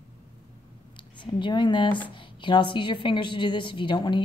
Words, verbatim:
So I'm doing this. You can also use your fingers to do this if you don't want to